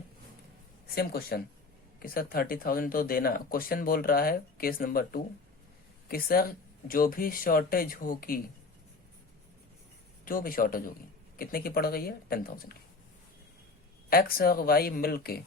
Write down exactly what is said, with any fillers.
Same question कि sir thirty thousand तो देना। क्वेश्चन बोल रहा है केस नंबर टू कि सर जो भी शॉर्टेज होगी, जो भी शॉर्टेज होगी कितने की पड़ गई है, टेन थाउजेंड की। एक्स और वाई मिल के